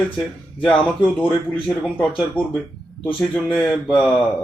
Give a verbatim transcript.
হয়েছে যে আমাকেও ধরে পুলিশ এরকম টর্চার করবে, তো সেই জন্যে